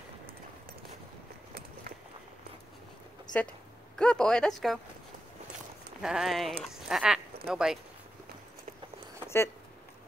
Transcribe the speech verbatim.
Sit. Good boy, let's go. Nice. Uh-uh, no bite. Sit.